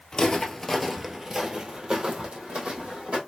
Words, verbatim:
(no speech)